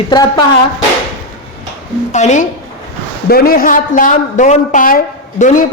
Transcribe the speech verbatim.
चित्रात पहा आणि दोन्ही हात लांब, दोन पाय दोन्ही